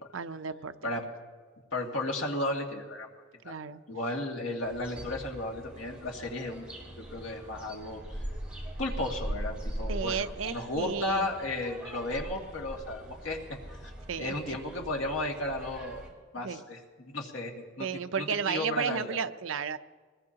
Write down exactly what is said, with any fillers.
algún deporte. para, por, por lo saludable que es, ¿verdad? Porque también, Claro. igual eh, la, la lectura es saludable también, la serie es un, yo creo que es más algo culposo, ¿verdad? Tipo, Sí, es, bueno, es- nos sí, gusta, eh, lo vemos, pero sabemos que es un sí, tiempo que podríamos dedicar a algo más, sí, eh, no sé, sí, nutri- porque el nutritivo baile, por para la ejemplo, vida. claro.